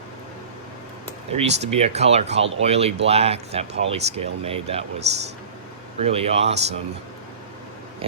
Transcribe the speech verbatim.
There used to be a color called Oily Black that Polyscale made that was really awesome.